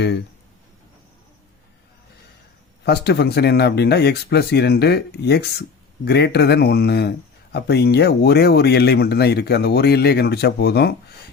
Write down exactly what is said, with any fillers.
First function என்ன அப்படின்னா X plus இரண்டு எக்ஸ் கிரேட்டர் தென் ஒன்று. அப்போ இங்கே ஒரே ஒரு எல்லை மட்டும்தான் இருக்குது. அந்த ஒரு எல்லையை கண்டுபிடிச்சா போதும்.